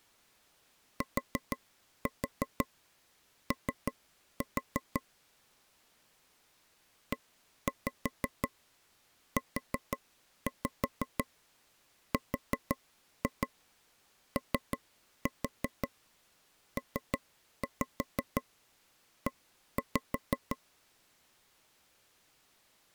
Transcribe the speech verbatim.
(no speech)